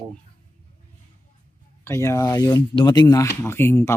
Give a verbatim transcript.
Kaya yun, dumating na aking